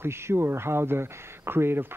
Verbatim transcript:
sure how the creative